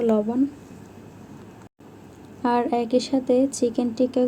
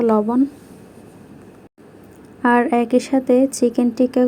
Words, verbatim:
লবণ আর একই সাথে চিকেন টিক্কা